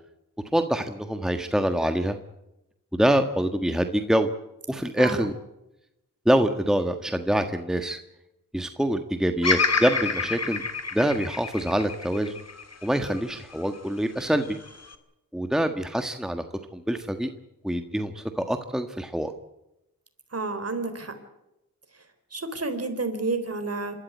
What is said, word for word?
وتوضّح إنهم هيشتغلوا عليها، وده برضه بيهدّي الجو. وفي الآخر لو الإدارة شجّعت الناس يذكروا الإيجابيات جنب المشاكل، ده بيحافظ على التوازن وما يخلّيش الحوار كُلّه يبقى سلبي، وده بيحسّن علاقتهم بالفريق ويدّيهم ثقة أكتر في الحوار. آه، عندك حق. شكرًا جدًا ليك على